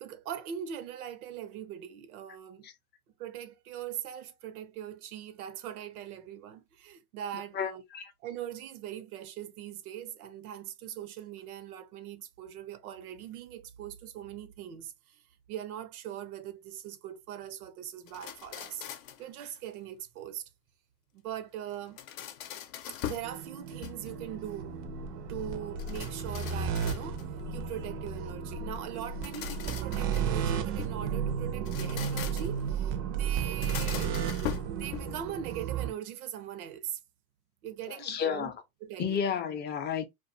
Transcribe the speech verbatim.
Bec- or in general, I tell everybody, um, protect yourself, protect your chi. That's what I tell everyone. That um, energy is very precious these days, and thanks to social media and lot many exposure, we are already being exposed to so many things. We are not sure whether this is good for us or this is bad for us. We're just getting exposed. But uh, there are few things you can do to make sure that you know you protect your energy. Now a lot many people protect energy, but in order to protect their energy, they they become a negative energy for someone else. You're getting, I Yeah. want to tell you. Yeah, yeah, I